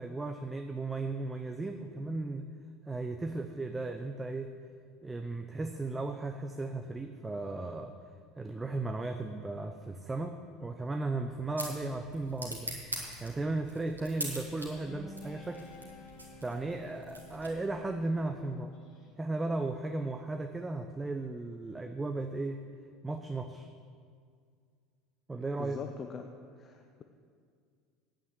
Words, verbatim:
اجواء عشان ايه نبقوا مميزين، وكمان هي تفرق في الاداء اللي انت ايه تحس ان اول حاجه تحس ان احنا فريق، فالروح المعنويه تبقى في السماء، وكمان احنا في الملعب ايه عارفين بعض يعني يعني تقريبا الفرق التانية بيبقى كل واحد لابس حاجه شكل، فيعني ايه الى حد ما عارفين بعض. احنا بقى لو حاجه موحده كده هتلاقي الاجواء بقت ايه ماتش ماتش، ولا ايه رايك؟ بالظبط. وكان